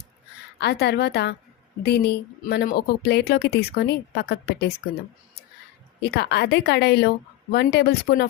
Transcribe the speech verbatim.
ఆ తర్వాత దీన్ని మనం ఒక ప్లేట్లోకి తీసుకొని పక్కకు పెట్టేసుకుందాం. ఇక అదే కడాయిలో వన్ టేబుల్ స్పూన్ ఆఫ్